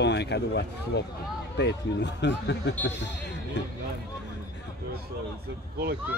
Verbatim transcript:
To je kad uvati loptu, pet minuta. To je to, kolektivno.